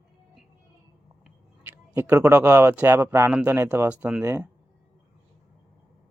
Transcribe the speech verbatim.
ఇక్కడ కూడా ఒక చేప ప్రాణంతోనైతే వస్తుంది.